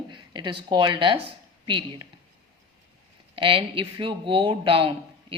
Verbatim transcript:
it is called as period. And if you go down